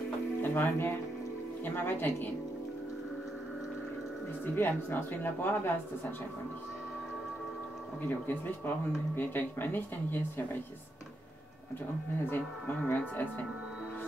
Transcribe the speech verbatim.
Dann wollen wir hier mal weitergehen. Das sieht wieder ein bisschen aus wie ein Labor, aber ist das anscheinend wohl nicht. Okay, okay, das Licht brauchen wir, denke ich mal, nicht, denn hier ist ja welches. Und da unten sehen, machen wir uns erst, wenn